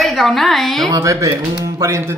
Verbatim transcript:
Hai da una, eh? Toma, Pepe, un pariente